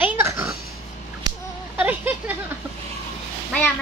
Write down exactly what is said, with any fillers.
Ay, naku. Aray na. Maya,